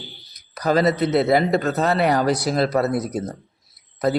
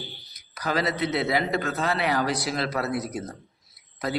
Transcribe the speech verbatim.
ഭവനത്തിൻ്റെ രണ്ട് പ്രധാന ആവശ്യങ്ങൾ പറഞ്ഞിരിക്കുന്നു.